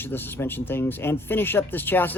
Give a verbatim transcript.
the suspension things and finish up this chassis.